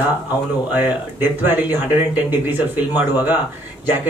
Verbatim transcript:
ಅವನು death ವ್ಯಾಲಿಲಿ hundred and ten degrees ಅಲ್ಲಿ film ಮಾಡುವಾಗ ಜಾಕೆಟ್